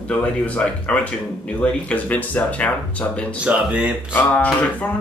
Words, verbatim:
The lady was like, I went to a new lady because Vince is out of town. What's up, Vince? What's up, Vince? Uh, She's like, four hundred